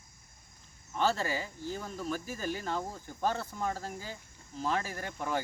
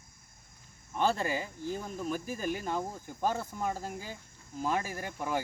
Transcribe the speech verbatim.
ಆದರೆ ಈ ಒಂದು ಮಧ್ಯದಲ್ಲಿ ನಾವು ಶಿಫಾರಸು ಮಾಡ್ದಂಗೆ ಮಾಡಿದರೆ ಪರವಾಗಿಲ್ಲ.